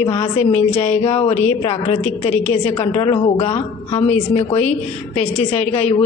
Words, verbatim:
वहाँ से मिल जाएगा और ये प्राकृतिक तरीके से कंट्रोल होगा। हम इसमें कोई पेस्टिसाइड का यूज़